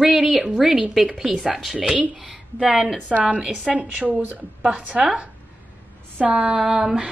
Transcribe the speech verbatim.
really, really big piece actually. Then some Essentials butter, some